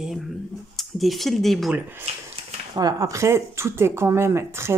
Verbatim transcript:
des fils des boules. Voilà, après tout est quand même très